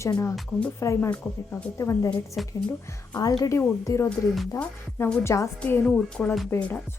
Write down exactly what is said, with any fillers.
ಚೆನ್ನಾಗಿ ಹಾಕ್ಕೊಂಡು ಫ್ರೈ ಮಾಡ್ಕೋಬೇಕಾಗುತ್ತೆ ಒಂದೆರಡು ಸೆಕೆಂಡು. ಆಲ್ರೆಡಿ ಹುರಿದಿರೋದ್ರಿಂದ ನಾವು ಜಾಸ್ತಿ ಏನು ಹುರ್ಕೊಳ್ಳೋದು ಬೇಡ,